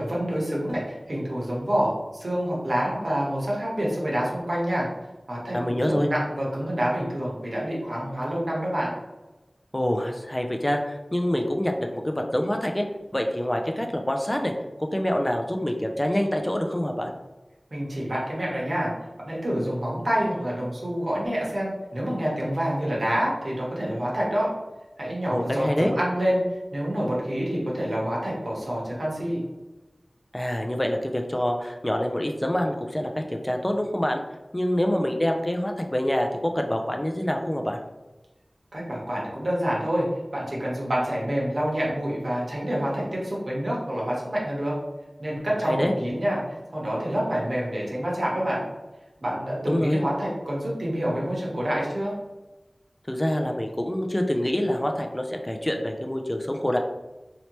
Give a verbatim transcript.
Vân đối xứng này, hình thù giống vỏ, xương hoặc lá và màu sắc khác biệt so với đá xung quanh nha. À, thạch À, mình nhớ thường rồi. nặng và cứng hơn đá bình thường vì đã bị khoáng hóa lâu năm đó bạn. Ồ, hay vậy cha. Nhưng mình cũng nhặt được một cái vật giống hóa thạch ấy. Vậy thì ngoài cái cách là quan sát này, có cái mẹo nào giúp mình kiểm tra nhanh tại chỗ được không hả bạn? Mình chỉ bạn cái mẹo này nha. Bạn hãy thử dùng móng tay hoặc là đồng xu gõ nhẹ xem. Nếu mà nghe tiếng vang như là đá thì nó có thể là hóa thạch đó. Hãy nhỏ Ồ, một cách giọt hay nước đấy. ăn lên. Nếu nổi bọt khí thì có thể là hóa thạch vỏ sò chứa canxi. À, như vậy là cái việc cho nhỏ lên một ít giấm ăn cũng sẽ là cách kiểm tra tốt đúng không bạn? Nhưng nếu mà mình đem cái hóa thạch về nhà thì có cần bảo quản như thế nào không hả bạn? Cách bảo quản thì cũng đơn giản thôi. Bạn chỉ cần dùng bàn chải mềm lau nhẹ bụi và tránh để hóa thạch tiếp xúc với nước hoặc là hóa chất mạnh là được. Nên cất Hay trong thùng đấy. kín nha. Sau đó thì lót vải mềm để tránh va chạm các bạn. Bạn đã từng Đúng nghĩ rồi. hóa thạch còn giúp tìm hiểu về môi trường cổ đại chưa? Thực ra là mình cũng chưa từng nghĩ là hóa thạch nó sẽ kể chuyện về cái môi trường sống cổ đại.